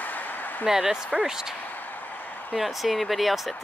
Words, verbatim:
met us first. We don't see anybody else at the